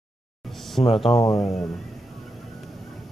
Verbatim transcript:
Si, mettons, euh,